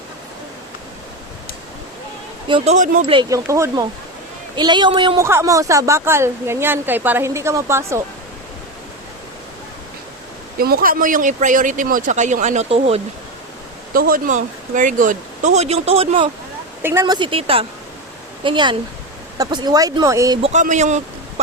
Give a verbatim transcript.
Yung tuhod mo, Blake, yung tuhod mo. Ilayo mo yung mukha mo sa bakal. Ganyan, kay para hindi ka mapasok. Yung mukha mo yung i-priority mo, tsaka yung ano, tuhod. Tuhod mo. Very good. Tuhod, yung tuhod mo. Tingnan mo si tita. Ganyan. Tapos i-wide mo, ibuka mo yung